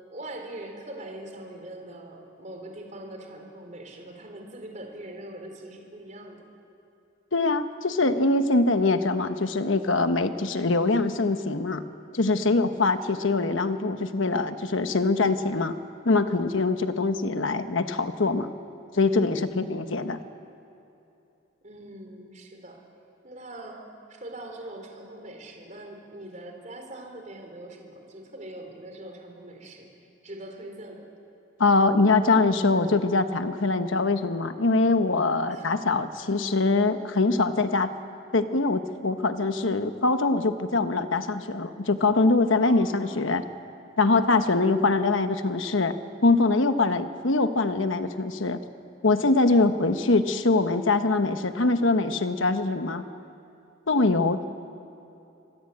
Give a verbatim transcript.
外地人刻板印象里面的某个地方的传统美食和他们自己本地人认为的其实是不一样的。对呀，就是因为现在你也知道嘛，就是那个媒，就是流量盛行嘛，就是谁有话题，谁有流量度，就是为了就是谁能赚钱嘛，那么可能就用这个东西来来炒作嘛，所以这个也是可以理解的。嗯，是的。那说到这种传统美食，那你的家乡那边有没有什么就特别有名的这种传统美食值得推荐的？哦，你要这样一说，我就比较惭愧了，你知道为什么吗？因为我打小其实很少在家，在，因为我我好像是高中我就不在我们老家上学了，就高中都是在外面上学，然后大学呢又换了另外一个城市，工作呢又换了又换了另外一个城市。我现在就是回去吃我们家乡的美食，他们说的美食，你知道是什么吗？酱油